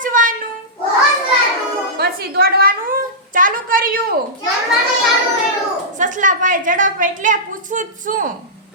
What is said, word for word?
પછી દોડવાનું ચાલુ કર્યું. સસલાભાઈ ઝડપ એટલે પૂછું જ છું.